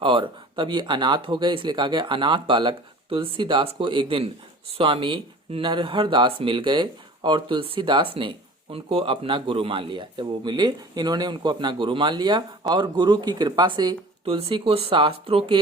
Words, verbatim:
और तब ये अनाथ हो गए, इसलिए कहा गया अनाथ बालक तुलसीदास को एक दिन स्वामी नरहर दास मिल गए और तुलसीदास ने उनको अपना गुरु मान लिया। जब वो मिले इन्होंने उनको अपना गुरु मान लिया और गुरु की कृपा से तुलसी को शास्त्रों के